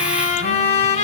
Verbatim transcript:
(no speech)